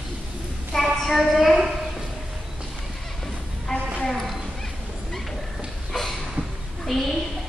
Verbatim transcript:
that children are friends. We